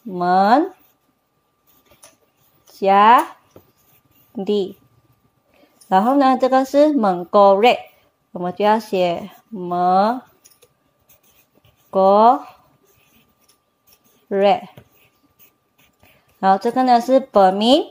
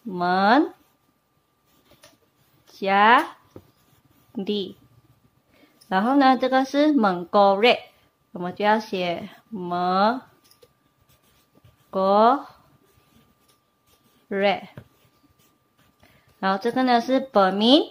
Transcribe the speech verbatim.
menjadi。然后呢，这个是 menggoreng， 我们就要写 menggoreng。然后这个呢是 berminyak，